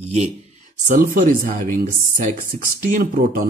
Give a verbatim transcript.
A. Sulfur is having sixteen protons